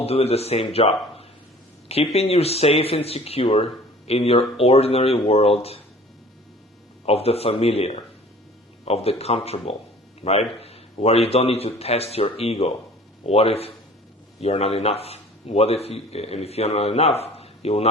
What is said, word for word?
doing the same job. Keeping you safe and secure in your ordinary world of the familiar, of the comfortable, right? Where you don't need to test your ego. What if you're not enough? What if you, and if you're not enough, you will not